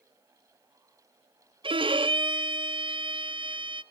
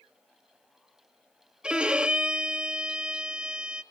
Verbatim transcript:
(no speech)